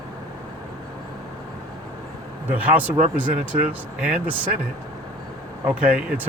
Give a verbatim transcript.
the House of Representatives and the Senate, okay, it's